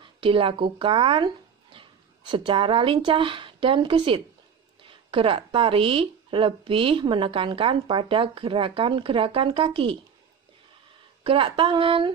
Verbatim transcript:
dilakukan secara lincah dan gesit. Gerak tari lebih menekankan pada gerakan-gerakan kaki. Gerak tangan